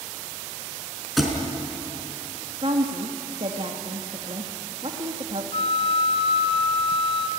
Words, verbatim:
Bronzy, said Jackson quickly. What do you suppose?